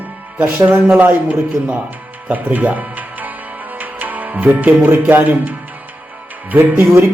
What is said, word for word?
കഷണങ്ങളായി മുറിക്കുന്ന കത്രിക, വെട്ടിമുറിക്കാനും വെട്ടിയൊരു